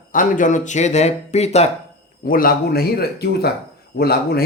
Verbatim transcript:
अन्य जो अनुच्छेद है पी तक वो लागू नहीं क्यों था वो लागू नहीं